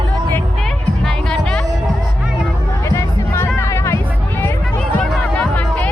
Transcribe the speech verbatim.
দেখতে নায়িকাটা। এটা হচ্ছে মালদার হাই স্কুলের মাঠে।